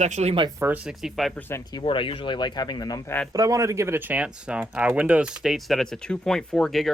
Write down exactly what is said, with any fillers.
actually my first sixty-five percent keyboard. I usually like having the numpad, but I wanted to give it a chance. So uh, Windows states that it's a two point four gigahertz